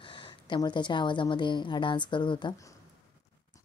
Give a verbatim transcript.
त्यामुळे त्याच्या आवाजामध्ये हा डान्स करत होता.